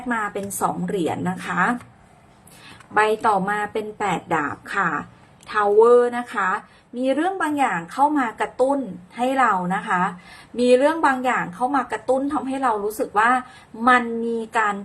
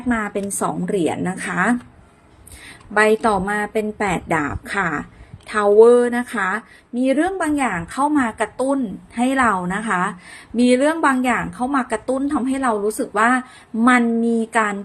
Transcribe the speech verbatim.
มาเป็นสองเหรียญ นะคะใบต่อมาเป็นแปดดาบค่ะทาวเวอร์นะคะมีเรื่องบางอย่างเข้ามากระตุ้นให้เรานะคะมีเรื่องบางอย่างเข้ามากระตุ้นทำให้เรารู้สึกว่ามันมีการ